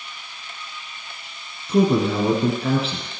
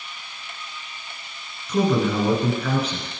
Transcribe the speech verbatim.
Copenhagen is absent.